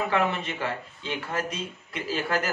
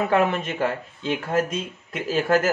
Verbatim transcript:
काळ म्हणजे काय, एखादी एखाद्या